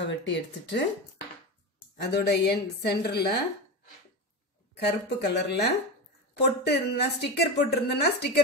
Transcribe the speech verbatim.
வெட்டி எடுத்துட்டு அதோட என் சென்டரில் கருப்பு கலரில் பொட்டு இருந்தால் ஸ்டிக்கர் போட்டிருந்தேன்னா ஸ்டிக்கர்